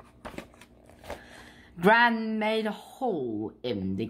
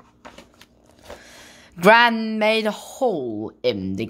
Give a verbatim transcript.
Gran made a hole in the